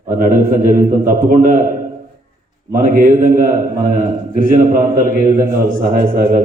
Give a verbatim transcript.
వారిని అడగడం జరుగుతుంది. తప్పకుండా మనకి ఏ విధంగా మన గిరిజన ప్రాంతాలకు ఏ విధంగా సహాయ సహకారం